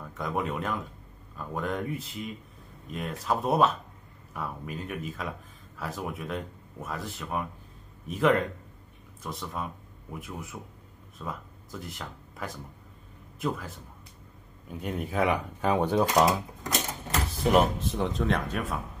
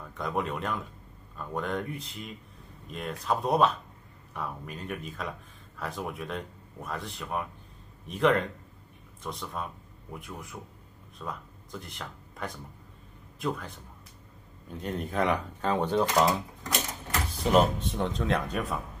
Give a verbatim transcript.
啊，搞一波流量的啊，我的预期也差不多吧，啊，我明天就离开了，还是我觉得我还是喜欢一个人走四方无拘无束，是吧？自己想拍什么就拍什么。明天离开了，看我这个房，四楼四楼就两间房。